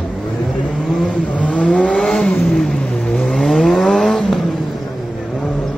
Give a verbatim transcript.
(no speech)